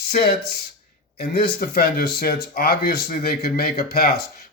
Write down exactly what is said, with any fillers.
sits and this defender sits, obviously they could make a pass.